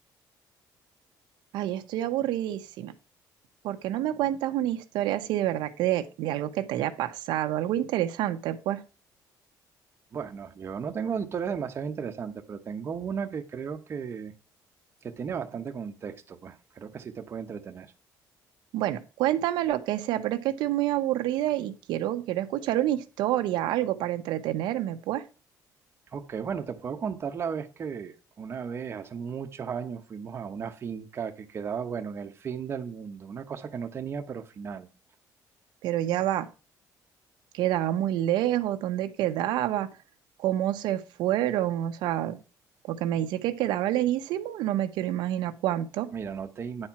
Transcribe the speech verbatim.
Ay, estoy aburridísima. ¿Por qué no me cuentas una historia así de verdad que de, de algo que te haya pasado, algo interesante, pues? Bueno, yo no tengo historias demasiado interesantes, pero tengo una que creo que, que tiene bastante contexto, pues creo que sí te puede entretener. Bueno, cuéntame lo que sea, pero es que estoy muy aburrida y quiero, quiero escuchar una historia, algo para entretenerme, pues. Ok, bueno, te puedo contar la vez que una vez, hace muchos años, fuimos a una finca que quedaba, bueno, en el fin del mundo, una cosa que no tenía, pero final. Pero ya va, quedaba muy lejos, ¿dónde quedaba? ¿Cómo se fueron? O sea, porque me dice que quedaba lejísimo, no me quiero imaginar cuánto. Mira, no te imaginas.